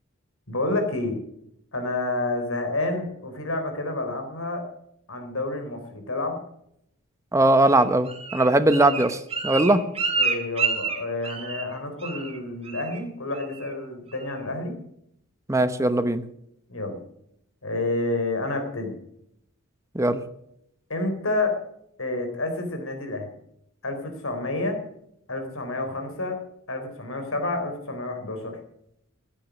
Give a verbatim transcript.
بقولك ايه؟ انا زهقان وفي لعبة كده بلعبها عن الدوري المصري، تلعب؟ اه العب قوي، انا بحب اللعب دي اصلا. يلا. إيه يلا، إيه يعني هندخل الاهلي، كل واحد يسأل التاني عن الاهلي. ماشي يلا بينا. يلا. إيه انا ابتدي. يلا. امتى إيه تأسس النادي الاهلي؟ ألف وتسعمية، ألف وتسعمية وخمسة، ألف وتسعمية وسبعة، ألف وتسعمية وحداشر؟